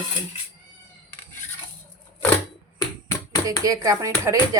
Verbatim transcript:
કે કેક આપણે ઠરી જાય